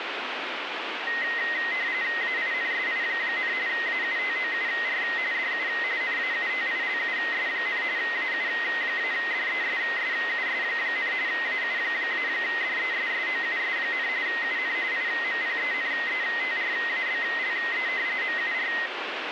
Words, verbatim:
(no speech)